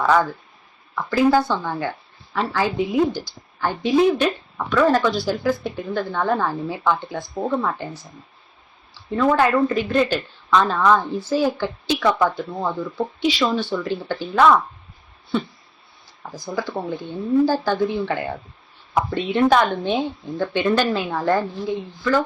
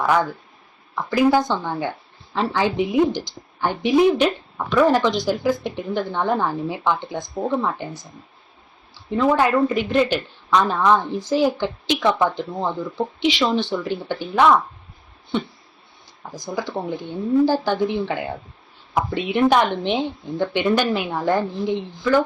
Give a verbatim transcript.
வராது அப்படின்னு தான் சொன்னாங்க. And I believed it I believed it அப்புறம் எனக்கு கொஞ்சம் செல்ஃப் ரெஸ்பெக்ட் இருந்ததுனால நான் இனிமேல் பாட்டு கிளாஸ் போக மாட்டேன்னு சொன்னேன். You know what, I don't regret it. ஆனால் இசையை கட்டி காப்பாற்றணும், அது ஒரு பொக்கிஷோன்னு சொல்கிறீங்க பார்த்தீங்களா, அதை சொல்கிறதுக்கு உங்களுக்கு எந்த தகுதியும் கிடையாது. அப்படி இருந்தாலுமே எங்கள் பெருந்தன்மையினால நீங்கள் இவ்வளோ